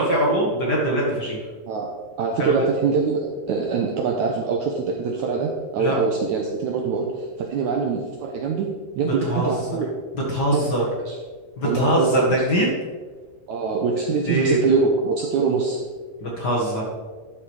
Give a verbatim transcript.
في عروض بجد بجد فشيخه. اه على فكره بقى فاتحين كده. آه، طبعا انت عارف او شفت انت كده الفرع ده او او لا اسم- يعني سمعتني برضه بقول فاتحين يا معلم في فرع جنبي جنبي جنبي على بتهزر طول. جنبي يا بتهزر باشا. والله ما بتهزر، بهزر. ده جديد. اه والاكسبيرينس فيه ب ستة ايه؟ يورو و ستة يورو ونص. بتهزر.